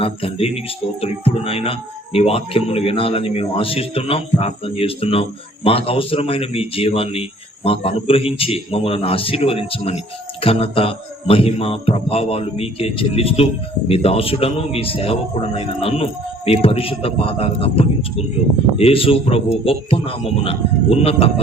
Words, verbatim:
నా తండ్రి నీకు స్తోత్రం. ఇప్పుడు నాయన నీ వాక్యమును వినాలని మేము ఆశిస్తున్నాం, ప్రార్థన చేస్తున్నాం. మాకు అవసరమైన మీ జీవాన్ని మాకు అనుగ్రహించి మమ్మల్ని ఆశీర్వదించమని ఘనత మహిమ ప్రభావాలు మీకే చెల్లిస్తూ మీ దాసుడను మీ సేవకుడనైన నన్ను మీ పరిశుద్ధ పాదాలకు అప్పగించుకుంటూ యేసు ప్రభు గొప్ప నామమున ఉన్నత